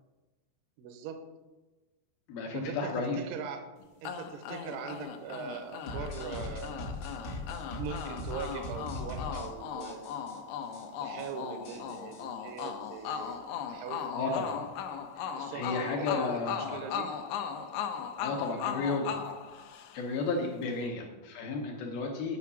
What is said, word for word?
بالظبط. بقى في طب انفتاح انت رهيب. تفتكر ع... انت آه تفتكر آه عندك آه آه آه افكار آه آه آه آه ممكن آه تواجه او آه توقع آه او آه آه تحاول ان ان هي ت- تحاول ان هي اه طبعا، هي تسولف حاجة المشكله دي. اه طبعا الرياضة الرياضة الإجبارية، فاهم؟ انت دلوقتي